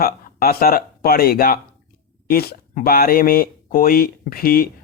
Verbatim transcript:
असर पड़ेगा। इस बारे में कोई भी